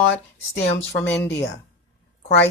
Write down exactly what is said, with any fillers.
stems from India.